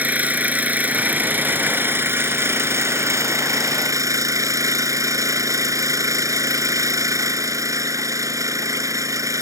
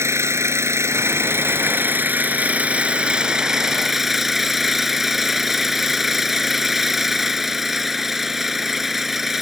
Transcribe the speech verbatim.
(no speech)